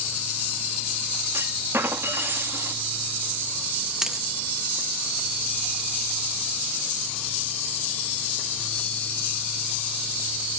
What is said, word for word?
(no speech)